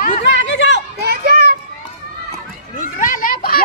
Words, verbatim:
रुद्रा आगे जाओ।